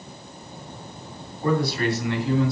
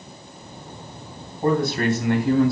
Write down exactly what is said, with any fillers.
For this reason, the human